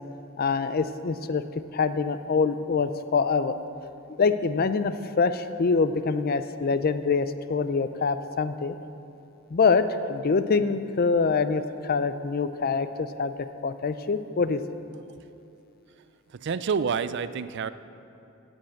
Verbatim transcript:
uh, is, instead of depending on old ones forever. Like imagine a fresh hero becoming as legendary as Tony or Cap someday. But do you think uh, any of the current new characters have that potential? What is it? Potential wise, I think character